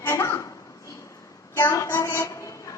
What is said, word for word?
है ना? क्या होता है?